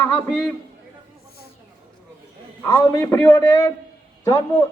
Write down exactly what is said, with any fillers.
হাবিব আওয়ামী পিরিয়ডে জন্ম